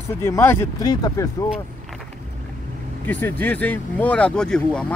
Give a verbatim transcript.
De mais de trinta pessoas que se dizem morador de rua.